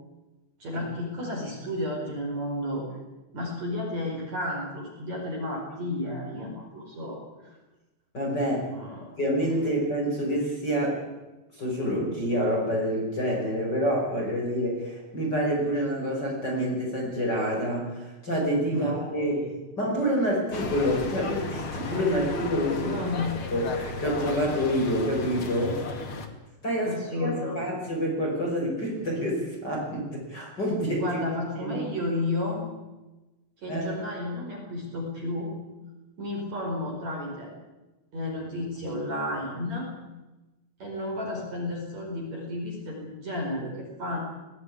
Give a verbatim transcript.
Cioè, ma che cosa si studia oggi nel mondo? Ma studiate il cancro, studiate le malattie, io non lo so. Vabbè, Mm. ovviamente penso che sia sociologia o roba del genere, però voglio dire, mi pare pure una cosa altamente esagerata. Cioè, di, di fare... Ma pure un articolo, cioè per dirti pure un articolo su questo che ho trovato io, capito? Stai a sprecare Assurdo. spazio per qualcosa di più interessante, Guarda, faccio obiettivamente. meglio io che i Eh? giornali non ne acquisto più, mi informo tramite le notizie online e non vado a spendere soldi per riviste del genere che fanno